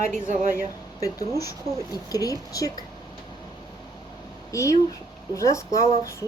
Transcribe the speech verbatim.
Нарізала я петрушку і кріпчик і вже склала в суп.